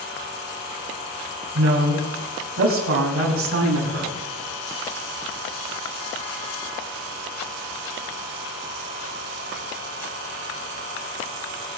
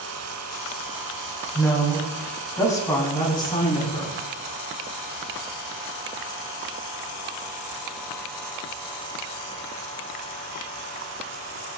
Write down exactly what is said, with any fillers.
No, thus far not a sign of her.